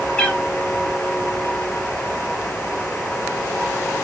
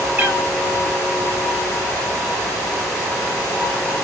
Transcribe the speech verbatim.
(no speech)